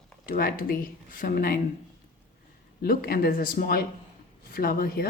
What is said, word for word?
to add to the feminine look, and there's a small flower here.